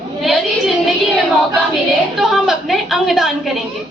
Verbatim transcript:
यदि जिंदगी में मौका मिले तो हम अपने अंग दान करेंगे।